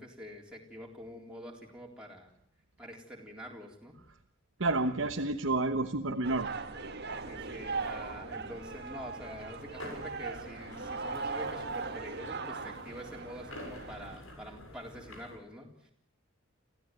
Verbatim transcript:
se, se activa como un modo así como para, para exterminarlos, ¿no? Claro, aunque hayan hecho algo súper menor. Sí, uh, entonces, no, o sea, básicamente que si, si son así de que súper peligrosos, pues se activa ese modo así como para, para, para asesinarlos, ¿no?